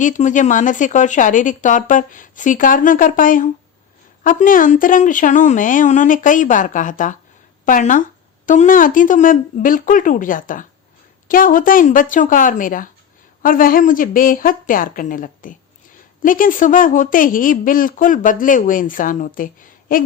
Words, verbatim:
जीत मुझे मानसिक और शारीरिक तौर पर स्वीकार न कर पाए हों। अपने अंतरंग क्षणों में उन्होंने कई बार कहा था, पर्णा तुम न आती तो मैं बिल्कुल टूट जाता। क्या होता इन बच्चों का और मेरा, और वह मुझे बेहद प्यार करने लगते। लेकिन सुबह होते ही बिल्कुल बदले हुए इंसान होते,